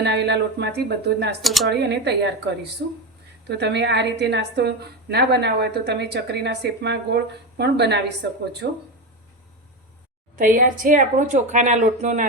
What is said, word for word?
બનાવેલા લોટમાંથી બધો જ નાસ્તો તળી અને તૈયાર કરીશું। તો તમે આ રીતે નાસ્તો ના બનાવો હોય તો તમે ચકરીના શેપમાં ગોળ પણ બનાવી શકો છો। તૈયાર છે આપણો ચોખાના લોટનો નાસ્તો।